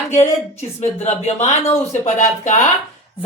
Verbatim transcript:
घेणे जिसमें द्रव्यमान हो उसे पदार्थ का